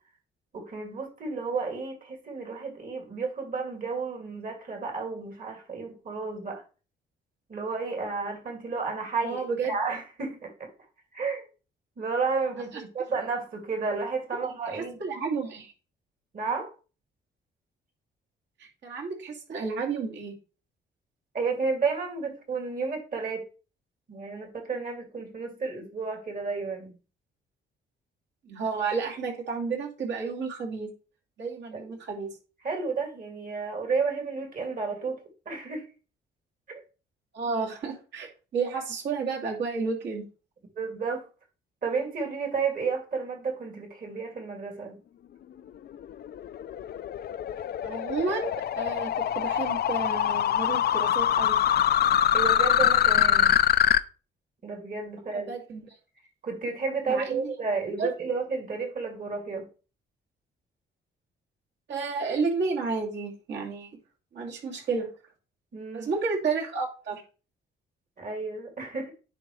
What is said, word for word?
وكانت بصي اللي هو ايه، تحسي ان الواحد ايه بيخرج بقى من جو المذاكرة بقى ومش عارفة ايه وخلاص بقى، اللي هو ايه، آه، عارفة انت اللي هو انا حي اه بجد. بتاع. اللي هو الواحد ما كانش بيصدق نفسه كده، الواحد فاهمة اللي هو حصة ايه. الألعاب يوم ايه؟ نعم. كان عندك حصة الألعاب يوم ايه؟ هي كانت دايما بتكون يوم التلات، يعني انا فاكرة انها بتكون في نص الاسبوع كده دايما. هو لا، احنا كانت عندنا بتبقى يوم الخميس، دايما يوم الخميس. حلو ده، يعني قريبة اهي من الويك اند على طول. اه بيحسسونا بقى بأجواء الويكند. بالظبط. طب انتي قوليلي، طيب ايه اكتر مادة كنت بتحبيها في المدرسة؟ عموما آه كنت بحب آه علوم الدراسات أوي. ايه ده بجد، انا كمان. ده بجد فعلا. بحبها جدا. كنت بتحبي طيب مع اللي إني هو الجزء اللي هو في التاريخ ولا الجغرافيا؟ آه الاتنين عادي يعني، ما عنديش مشكلة، بس امم. ممكن التاريخ أكتر. ايوه.